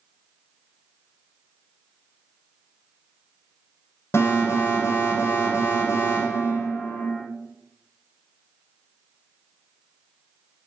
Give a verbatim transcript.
(no speech)